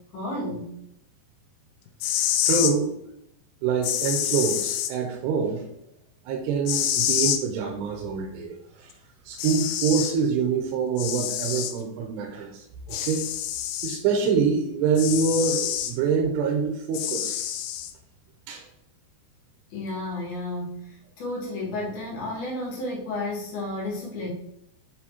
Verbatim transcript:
All. True, like and clothes at home, I can be in pajamas all day. School forces uniform or whatever comfort matters. Okay, especially when your brain trying to focus. Yeah, yeah, totally. But then online also requires uh, discipline.